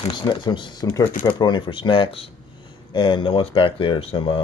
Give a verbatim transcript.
some some some turkey pepperoni for snacks, and what's back there? Some uh,